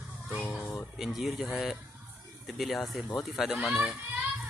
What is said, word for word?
तो इंजीर जो है तिब्बी लिहाज से बहुत ही फ़ायदेमंद है।